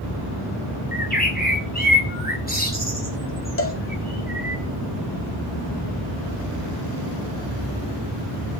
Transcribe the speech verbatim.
(no speech)